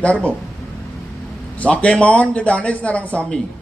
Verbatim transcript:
Darbo. Sakemon jedanes narang sami.